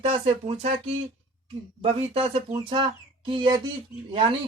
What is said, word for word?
बबीता से पूछा कि बबीता से पूछा कि यदि यानी